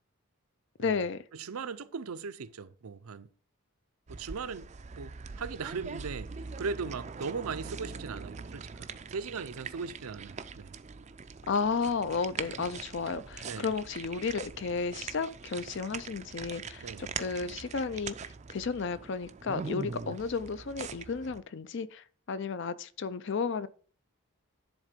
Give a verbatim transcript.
음. 네. 주말은 쪼끔 더 쓸 수 있죠. 뭐 한 뭐 주말은 뭐 하기 나름인데 그래도 막 너무 많이 쓰고 싶진 않아요 솔직하게. 세 시간 이상 쓰고 싶진 않아요. 네. 아 어 네. 아주 좋아요. 네. 그럼 혹시 요리를 이렇게 시작 결심하신 지 네. 쪼끔 시간이 되셨나요? 그러니까 요리가 어느 정도 손에 익은 상태인지 아니면 아직 좀 배워가는